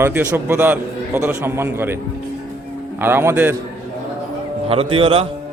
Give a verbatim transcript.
ভারতীয় সভ্যতার কতটা সম্মান করে, আর আমাদের ভারতীয়রা